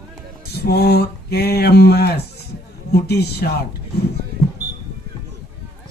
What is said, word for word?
for K M S Muti shot.